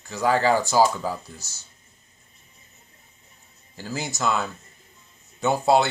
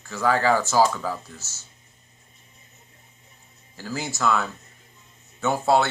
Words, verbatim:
because I got to talk about this. In the meantime, don't follow